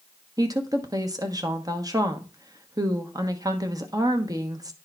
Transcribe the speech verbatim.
He took the place of Jean Valjean, who, on account of his arm being